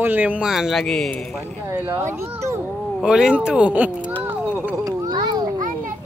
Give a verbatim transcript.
Liman lagi. Pandai lah. Oh, itu. Oh, itu.